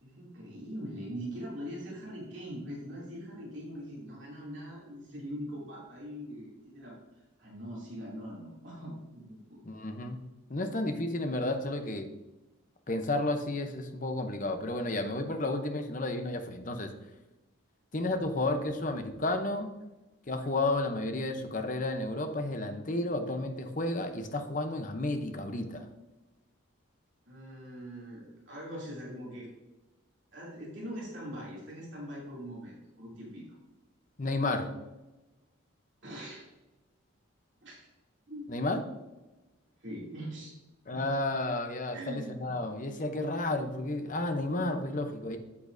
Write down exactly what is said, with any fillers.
Es increíble, ni siquiera podría ser Harry Kane, pues si me vas a decir Harry Kane, me dije, no ha ganado nada, es el único pata ahí que tiene la... Ah, no, sí ganó, no. No puedo creerlo. Ujú. No es tan difícil en verdad, solo que pensarlo así es, es un poco complicado. Pero bueno, ya, me voy por la última y si no lo adivino ya fue. Entonces, tienes a tu jugador que es sudamericano, que ha jugado la mayoría de su carrera en Europa, es delantero, actualmente juega y está jugando en América ahorita. Ah, algo así, o sea, como que ah, t- tiene un stand-by, está en stand-by por un momento, por un tiempito. Neymar. ¿Neymar? Sí. Ah, ya, está lesionado. Y decía, qué raro, porque... Ah, Neymar, pues lógico.